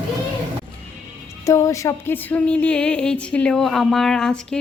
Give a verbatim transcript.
তো সব কিছু মিলিয়ে এই ছিল আমার আজকে